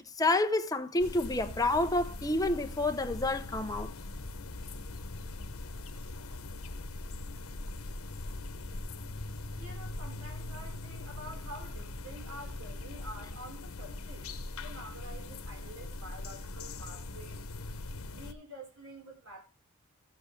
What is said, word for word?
Self is something to be proud of even before the result come out. You know, sometimes I think about how different our journey are on the surface. We memorize endless biological pathways, me wrestling with math